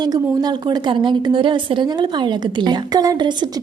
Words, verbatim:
ഞങ്ങൾക്ക് മൂന്നാൾക്കൂടെ കറങ്ങാൻ കിട്ടുന്ന ഒരു അവസരം ഞങ്ങൾ പാഴാക്കത്തില്ല. കളർ ഡ്രസ്സ് ഇട്ടിട്ട്